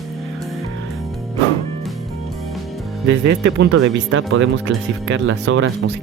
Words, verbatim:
Desde este punto de vista podemos clasificar las obras musicales